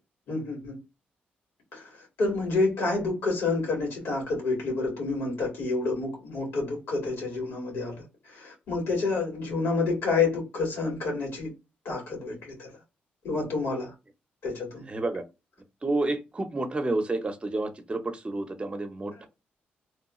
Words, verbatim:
हं, हं, हं. तर म्हणजे काय दुःख सहन करण्याची ताकद भेटली बरं? तुम्ही म्हणता, की एवढं मो मोठं दुःख त्याच्या जीवनामध्ये आलं. मग त्याच्या जीवनामध्ये काय दुःख सहन करण्याची ताकद भेटली त्याला किंवा तुम्हाला त्याच्यातून? हे बघा, तो एक खूप मोठा व्यावसायिक असतो. जेव्हा चित्रपट सुरू होतो त्यामध्ये मोठा